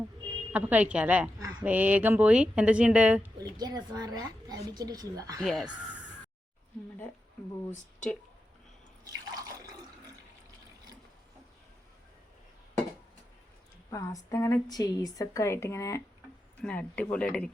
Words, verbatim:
അപ്പോൾ കഴിക്കാം അല്ലേ? വേഗം പോയി എന്താ ചെയ്യണ്ടേ? യെസ്, നമ്മുടെ ബൂസ്റ്റ് പാസ്ത ഇങ്ങനെ ചീസൊക്കെ ആയിട്ട് ഇങ്ങനെ അടിപൊളിയായിട്ടിരിക്കും.